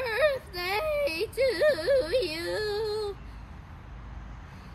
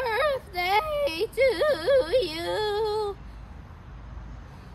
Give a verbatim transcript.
birthday to you.